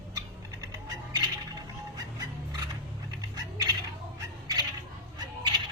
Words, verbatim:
(no speech)